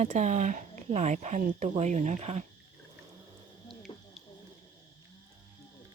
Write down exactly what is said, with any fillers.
น่าจะหลายพันตัวอยู่นะคะ